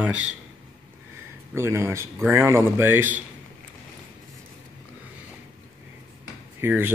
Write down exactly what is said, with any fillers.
Nice, really nice. Ground on the base. Here's